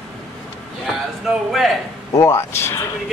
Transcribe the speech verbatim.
Yeah, there's no way. Watch.